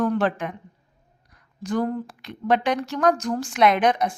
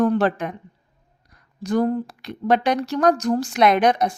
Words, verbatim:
Zoom button zoom button किंवा zoom slider असते.